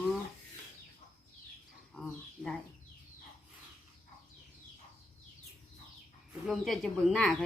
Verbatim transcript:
อ๋ออ๋อได้ลงจะจะเบิ่งหน้า